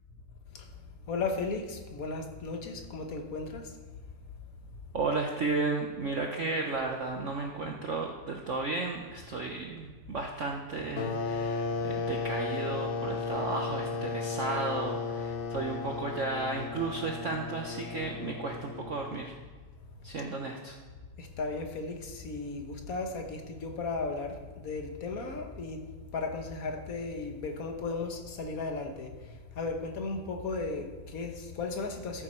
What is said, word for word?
Hola Félix, buenas noches, ¿cómo te encuentras? Hola Steven, mira que la verdad no me encuentro del todo bien, estoy bastante eh, decaído por el trabajo, estresado, estoy un poco ya, incluso es tanto así que me cuesta un poco dormir, siendo honesto. Está bien Félix, si gustas, aquí estoy yo para hablar del tema y para aconsejarte y ver cómo podemos salir adelante. A ver, cuéntame un poco de qué es, cuáles son las situaciones